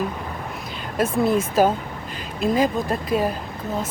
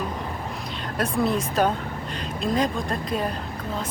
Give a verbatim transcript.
з міста. І небо таке класне.